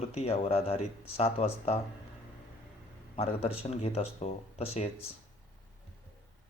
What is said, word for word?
कृती यावर आधारित सात वाजता मार्गदर्शन घेत असतो. तसेच